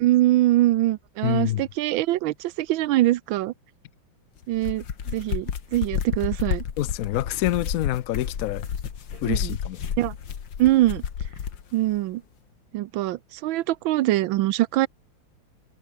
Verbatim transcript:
うんうんうん。ああ、素うん。敵。えーめっちゃ素敵じゃないですか。えーぜひ、ぜひやってください。そうっすよね。学生のうちになんかできたらうん。嬉しいかも。いや、うん、うん。やっぱ、そういうところで、あの、社会